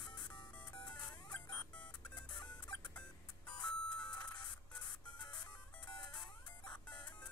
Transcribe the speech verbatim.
(no speech)